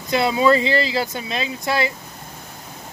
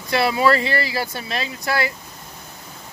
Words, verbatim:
Uh, more here, you got some magnetite.